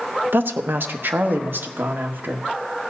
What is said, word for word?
That's what Master Charlie must have gone after.